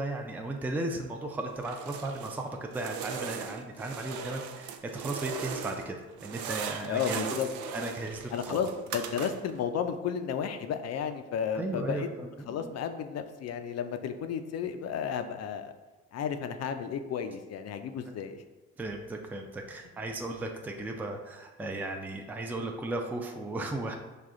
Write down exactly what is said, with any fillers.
يعني او انت دارس الموضوع خلاص، انت بعد خلاص بعد ما صاحبك اتضيع اتعلم اتعلم عليه قدامك، انت خلاص بقيت جاهز بعد كده ان انت انا اه جاهز بالظبط. انا جاهز انا خلاص للموضوع. د- درست الموضوع من كل النواحي بقى يعني ف... ايوه ايوه فبقيت فاهم. خلاص مأمن نفسي يعني لما تليفوني يتسرق بقى هبقى عارف انا هعمل ايه كويس يعني هجيبه ازاي. فهمتك فهمتك عايز اقول لك تجربه، آه، يعني عايز اقول لك كلها خوف و...